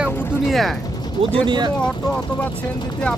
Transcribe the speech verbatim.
উদুনিয়া উদুনিয়া auto অথবা সিএনজিতে